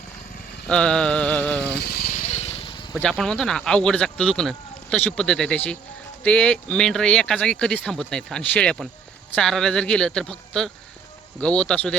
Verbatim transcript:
म्हणजे आपण म्हणतो ना अवघड जागतं दुखणं, तशी पद्धत आहे त्याची. ते मेंढरं एका जागी कधीच थांबत नाहीत. आणि शेळ्या पण चारायला जर गेलं तर फक्त गवत असू द्या